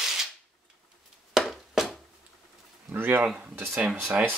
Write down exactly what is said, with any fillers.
real the same size.